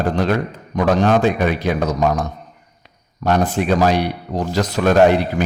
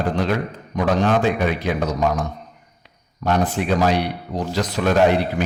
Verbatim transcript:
മരുന്നുകൾ മുടങ്ങാതെ കഴിക്കേണ്ടതുമാണ്. മാനസികമായി ഊർജ്ജസ്വലരായിരിക്കുമെങ്കിൽ